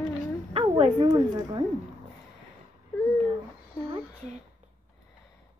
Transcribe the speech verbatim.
Oh, wait, someone's ugly. Don't touch it.